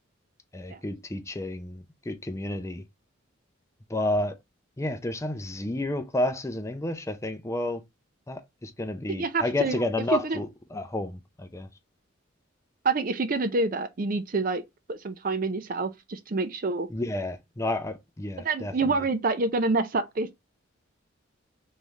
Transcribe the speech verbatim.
uh, yeah. good teaching, good community. But yeah, if there's kind of zero classes in English, I think, well, that is going to But you be, I have guess, to, again, if you're enough gonna, l- at home, I guess. I think if you're gonna do that, you need to like put some time in yourself just to make sure. Yeah, no, I, I, But yeah, then you're definitely. worried that you're gonna mess up this